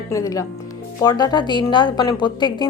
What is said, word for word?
এনে দিলাম। পর্দাটা দিন রাত মানে প্রত্যেক দিন